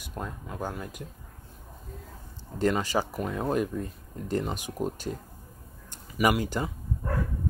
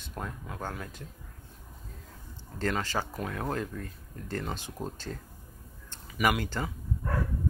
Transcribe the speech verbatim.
point on va le mettre deux dans chaque coin et puis deux dans sous côté dans mi-temps